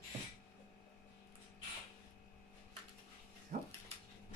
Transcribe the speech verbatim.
Ja.